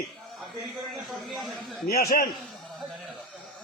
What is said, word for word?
নিয়ে আসেন।